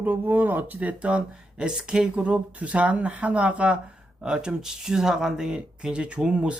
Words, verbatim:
그룹은 어찌됐든 에스케이그룹, 두산, 한화가 어, 좀 지주사관들이 굉장히 좋은 모습